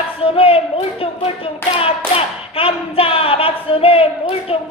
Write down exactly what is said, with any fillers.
박수는 울퉁불퉁 짝짝 감자 박수는 울퉁불퉁